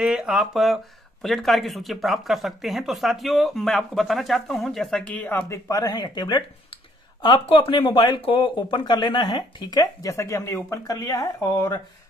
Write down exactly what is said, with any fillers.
से आप प्रोजेक्ट कार्य की सूची प्राप्त कर सकते हैं। तो साथियों, मैं आपको बताना चाहता हूं, जैसा कि आप देख पा रहे हैं यह टेबलेट, आपको अपने मोबाइल को ओपन कर लेना है। ठीक है, जैसा कि हमने ओपन कर लिया है और